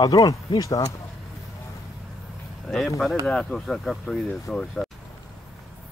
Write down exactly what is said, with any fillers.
A dron? Ništa, a? E, pa ne znam to sad kako to ide, to je sad.